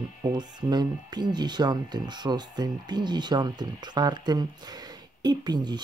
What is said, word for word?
ósmym, pięćdziesiątym szóstym, pięćdziesiątym czwartym i pięćdziesiątym